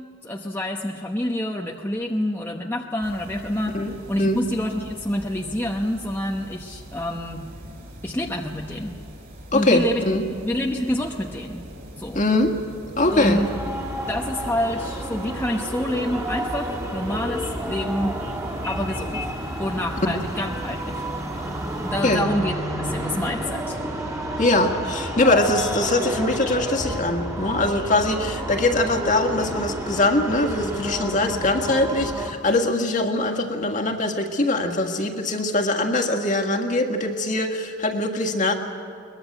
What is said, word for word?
also sei es mit Familie oder mit Kollegen oder mit Nachbarn oder wer auch immer. Mhm. Und ich muss die Leute nicht instrumentalisieren, sondern ich, ähm, ich lebe einfach mit denen. Okay. Und wir leben mhm. wir leben gesund mit denen. So. Mhm. Okay. Und das ist halt so, wie kann ich so leben? Einfach normales Leben, aber gesund und nachhaltig, ganzheitlich. Da, okay. Darum geht ein bisschen das Mindset. Ja, nee, aber das, ist, das hört sich für mich total schlüssig an. Ne? Also quasi, da geht es einfach darum, dass man das Gesamt, ne, wie du schon sagst, ganzheitlich, alles um sich herum einfach mit einer anderen Perspektive einfach sieht, beziehungsweise anders an sie herangeht, mit dem Ziel, halt möglichst nah